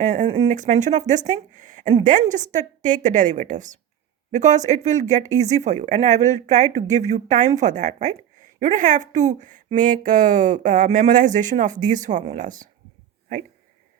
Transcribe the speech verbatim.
an expansion of this thing, and then just take the derivatives, because it will get easy for you. And I will try to give you time for that, right? You don't have to make a, a memorization of these formulas, right?